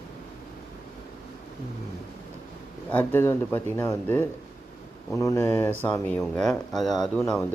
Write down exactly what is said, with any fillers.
அடுத்தது வந்து பார்த்திங்கன்னா வந்து இன்னொன்று சாமி இவங்க அது அதுவும் நான் வந்து